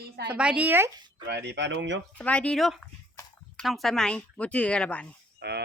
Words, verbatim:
สบายดีเลยสบายดีป้าลุงอยู่สบายดีดูน้องสมัยบ่จื้อกันละบาด